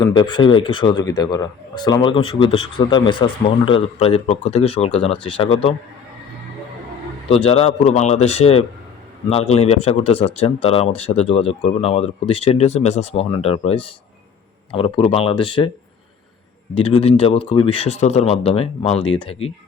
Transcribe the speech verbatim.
ব্যবসায়ী ভাইকে সহযোগিতা করা। আসসালামু আলাইকুম সুপ্রিয় দর্শক শ্রোতা, মেসার্স মোহন এন্টারপ্রাইজের পক্ষ থেকে সকলকে জানাচ্ছি স্বাগতম। তো যারা পুরো বাংলাদেশে নারকেল নিয়ে ব্যবসা করতে চাচ্ছেন তারা আমাদের সাথে যোগাযোগ করবেন। আমাদের প্রতিষ্ঠানটি হচ্ছে মেসার্স মোহন এন্টারপ্রাইজ। আমরা পুরো বাংলাদেশে দীর্ঘদিন যাবৎ খুবই বিশ্বস্ততার মাধ্যমে মাল দিয়ে থাকি।